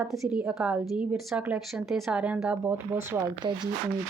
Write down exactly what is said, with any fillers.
ਸਤਿ ਸ੍ਰੀ ਅਕਾਲ ਜੀ। ਵਿਰਸਾ ਕਲੈਕਸ਼ਨ ਤੇ ਸਾਰਿਆਂ ਦਾ ਬਹੁਤ ਬਹੁਤ ਸਵਾਗਤ ਹੈ ਜੀ। ਉਮੀਦ